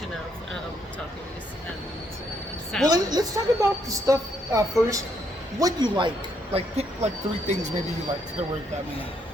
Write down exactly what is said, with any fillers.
Of um, topics and uh, sound. Well, let's talk about the stuff uh, first. What you like? Like pick like three things maybe you like that were that we know.